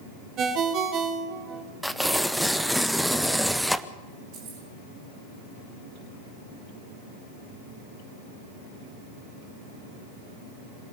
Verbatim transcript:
(no speech)